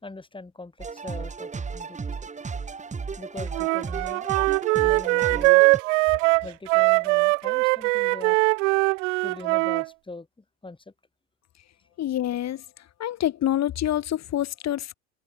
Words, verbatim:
understand complex uh, topics in detail because they can uh, realize uh, multiple uh, times until they are fully you know, grasp the concept. Yes, and technology also fosters